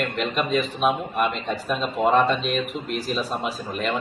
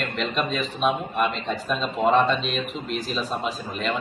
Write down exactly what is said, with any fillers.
మేము వెల్కమ్ చేస్తున్నాము. ఆమె ఖచ్చితంగా పోరాటం చేయొచ్చు, బీసీల సమస్యను లేవ